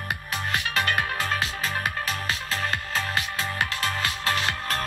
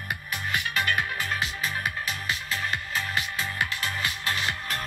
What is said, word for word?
(no speech)